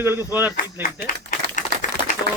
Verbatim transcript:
வீடுகளுக்கு solar street light. So